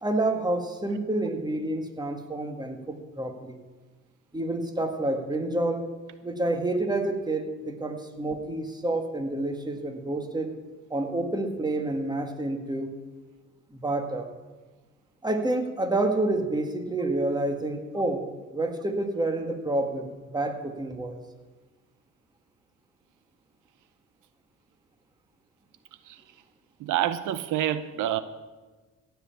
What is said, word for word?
I love how simple ingredients transform when cooked properly. Even stuff like brinjal, which I hated as a kid, becomes smoky, soft, and delicious when roasted on open flame and mashed into batter. I think adulthood is basically realizing, oh, vegetables weren't the problem, bad cooking was. That's the fact. Uh,